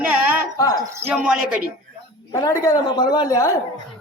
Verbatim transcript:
என் மூளைய கடி கண்ணாடிக்காரம்மா பரவாயில்லையா?